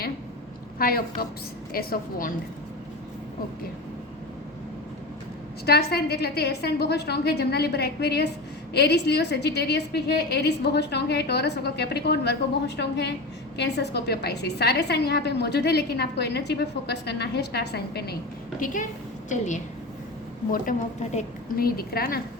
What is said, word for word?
Five of Cups, Ace of Wand. Okay, star sign देख लेते हैं. एयर साइन बहुत स्ट्रॉन्ग है. जमुना, लिब्रा, एक्वेरियस, एरिस, लियो, सेजिटेरियस भी है. एरिस बहुत स्ट्रॉन्ग है. टॉरस होगा, कैप्रिकॉर्न, वर्गो बहुत स्ट्रॉन्ग है. कैंसर, स्कॉर्पियो, पाइसिस, सारे साइन यहाँ पे मौजूद है, लेकिन आपको एनर्जी पे फोकस करना है, स्टार साइन पे नहीं. ठीक है, चलिए. बॉटम ऑफ द डेक नहीं दिख रहा ना.